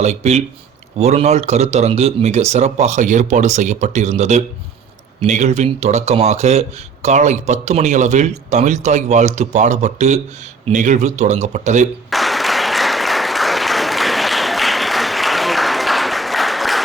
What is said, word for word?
தலைப்பில் ஒரு நாள் கருத்தரங்கு மிக சிறப்பாக ஏற்பாடு செய்யப்பட்டிருந்தது. நிகழ்வின் தொடக்கமாக காலை பத்து மணியளவில் தமிழ்தாய் வாழ்த்து பாடப்பட்டு நிகழ்வு தொடங்கப்பட்டது.